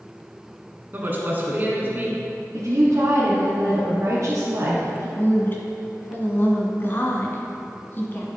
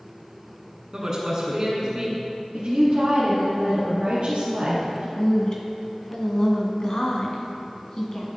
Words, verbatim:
But what's what's really If we if you died and then led a righteous life and proved for the love of God, he got